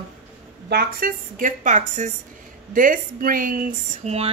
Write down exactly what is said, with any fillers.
boxes, gift boxes. This brings one